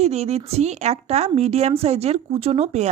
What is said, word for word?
দিয়ে দিচ্ছি একটা মিডিয়াম সাইজের কুচনো পেঁয়াজ।